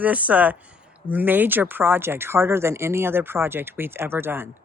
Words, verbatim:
This uh, major project, harder than any other project we've ever done.